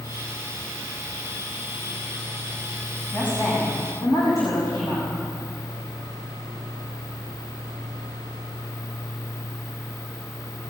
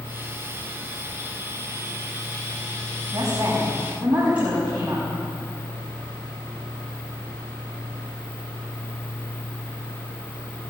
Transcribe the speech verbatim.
Just then, another turtle came up.